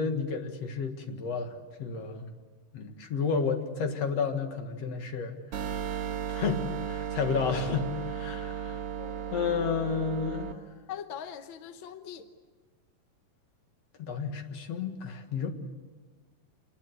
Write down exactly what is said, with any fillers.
你给的提示挺多的，这个，嗯，如果我再猜不到，那可能真的是猜不到了。嗯，他的导演是一对兄弟。他导演是个兄，哎，你说